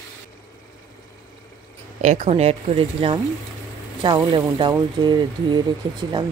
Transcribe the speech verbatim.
এখন অ্যাড করে দিলাম চাউল এবং ডাউল যে ধুয়ে রেখেছিলাম